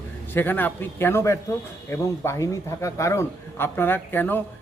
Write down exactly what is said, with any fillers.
সেখানে আপনি কেন ব্যর্থ এবং বাহিনী থাকা কারণ আপনারা কেন